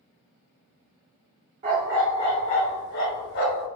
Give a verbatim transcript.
(no speech)